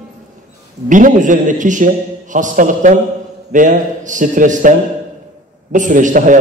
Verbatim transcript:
Bilim üzerinde kişi hastalıktan veya stresten bu süreçte hayat